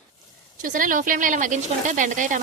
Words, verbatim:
చూసారా, లో ఫ్లేమ్లో ఇలా మగ్గించుకుంటే బెండకాయ